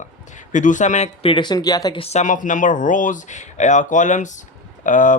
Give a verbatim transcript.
फिर दूसरा मैंने प्रिडिक्शन किया था कि सम ऑफ नंबर रोज कॉलम्स